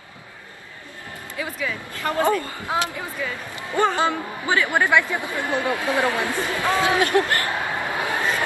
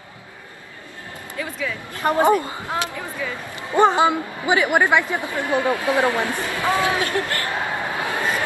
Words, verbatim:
It was good. How was oh. it? Um, it was good. Well, um, what what advice do you have for the little the little ones? Um.